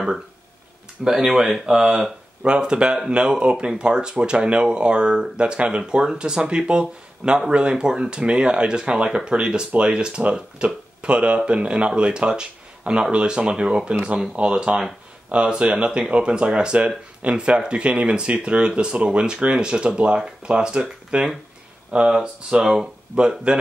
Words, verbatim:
remember. But anyway, uh, right off the bat, no opening parts, which I know are, that's kind of important to some people. Not really important to me. I just kind of like a pretty display just to, to put up and, and not really touch. I'm not really someone who opens them all the time. Uh, so yeah, nothing opens like I said. In fact, you can't even see through this little windscreen. It's just a black plastic thing. Uh, so, but then